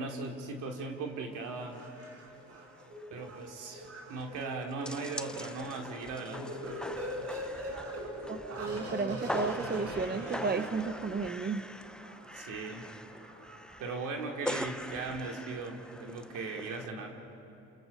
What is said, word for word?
Una situación complicada, pero pues no queda, no, no hay de otra, ¿no? A seguir adelante. Esperemos que todo se solucione en tu país junto con el mío. Sí, pero bueno, que ya me despido, tengo que ir a cenar.